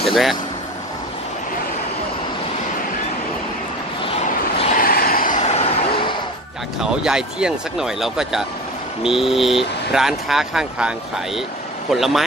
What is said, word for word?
เห็นไหมฮะจากเขายายเที่ยงสักหน่อยเราก็จะมีร้านค้าข้างทางขายผลไม้